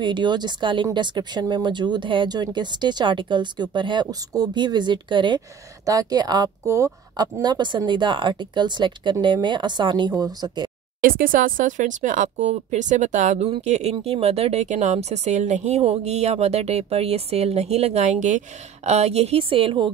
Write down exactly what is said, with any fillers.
Video जिसका link description में मौजूद है, जो इनके स्टिच आर्टिकल्स के ऊपर है, उसको भी विजिट करें ताकि आपको अपना पसंदीदा आर्टिकल सेलेक्ट करने में आसानी हो सके। इसके साथ साथ फ्रेंड्स मैं आपको फिर से बता दूं कि इनकी मदर डे के नाम से सेल नहीं होगी या मदर डे पर ये सेल नहीं लगाएंगे, यही सेल होगी